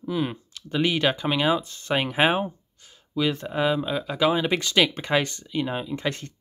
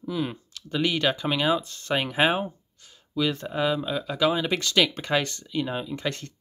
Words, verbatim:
Hmm. The leader coming out saying how with um, a, a guy in a big stick because, you know, in case he